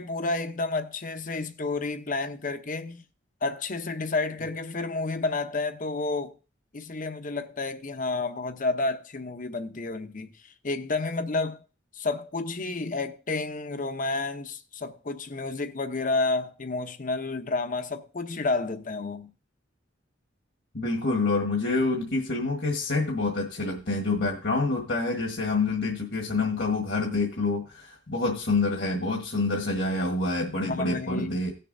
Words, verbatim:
पूरा एकदम अच्छे से स्टोरी प्लान करके अच्छे से डिसाइड करके फिर मूवी बनाता है, तो वो इसलिए मुझे लगता है कि हाँ बहुत ज्यादा अच्छी मूवी बनती है उनकी। एकदम ही मतलब सब कुछ ही, एक्टिंग, रोमांस, सब कुछ, म्यूजिक वगैरह, इमोशनल ड्रामा, सब कुछ ही डाल देते हैं वो। बिल्कुल। और मुझे उनकी फिल्मों के सेट बहुत अच्छे लगते हैं, जो बैकग्राउंड होता है, जैसे हम दिल दे चुके सनम का वो घर देख लो, बहुत सुंदर है, बहुत सुंदर सजाया हुआ है, बड़े हाँ बड़े भाई, पर्दे।